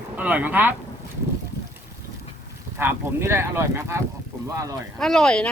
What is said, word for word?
อร่อยไหมครับถามผมนี่ได้อร่อยไหมครับผมว่าอร่อยครับอร่อยนะ